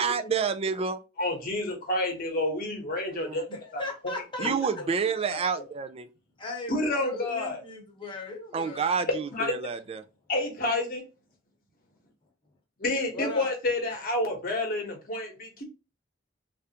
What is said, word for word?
out there, nigga. Oh, Jesus Christ, nigga. We range on that. You was barely out there, nigga. Hey, put it on God. On God, you was barely out there. Hey, Tyson. Man, this boy said that I was barely in the point, B.